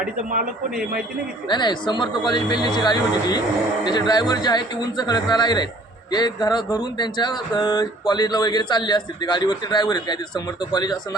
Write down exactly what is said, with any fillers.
गाडीचा मालक कोण आहे माहिती नाही? नाही नाही समर्थ कॉलेज बेल्लीची गाडी होती ती. त्याचे ड्रायव्हर जे आहे ते उंच खडकनाला आहेत. ते घर घरून त्यांच्या कॉलेजला वगैरे चालले असतील. ते गाडीवरती ड्रायव्हर आहेत काहीतरी समर्थ कॉलेज असं